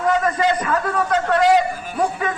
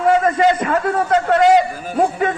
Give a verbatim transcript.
বাংলাদেশের স্বাধীনতা করে মুক্তি